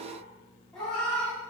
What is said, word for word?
(no speech)